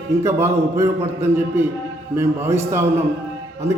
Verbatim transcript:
ఇంకా బాగా ఉపయోగపడుతుందని చెప్పి మేము భావిస్తూ ఉన్నాం. అందుకే